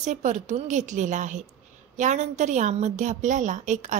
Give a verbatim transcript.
से परतून घेतलेला आहे। यानंतर यामध्ये आपल्याला एक